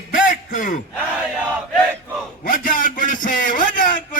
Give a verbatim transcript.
ಬೇಕು, ವಜಾಗೊಳಿಸಿ ವಜಾಗೊಳಿಸಿ